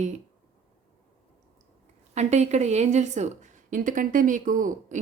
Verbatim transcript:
అంటే ఇక్కడ ఏంజల్స్ ఇంతకంటే మీకు